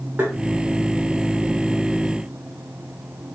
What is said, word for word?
(no speech)